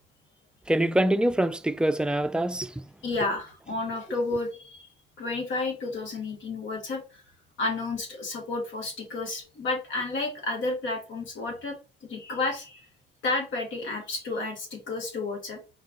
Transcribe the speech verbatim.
Can you continue from stickers and avatars? Yeah, on October twenty-fifth, twenty eighteen, WhatsApp announced support for stickers, but unlike other platforms, WhatsApp requires third party apps to add stickers to WhatsApp.